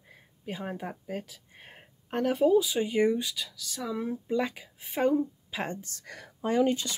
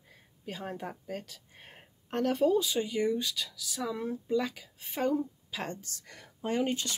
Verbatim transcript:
behind that bit. And I've also used some black foam pads. I only just